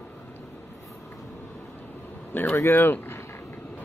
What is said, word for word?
There we go.